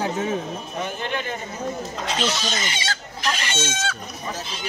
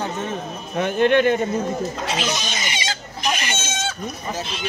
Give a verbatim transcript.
এটা এটা এটা মুরগি